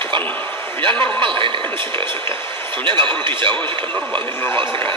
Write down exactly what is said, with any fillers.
Itu kan ya normal lah ini kan sudah sudah. Sebenarnya nggak perlu dijauh, sudah normal, ini normal sekali.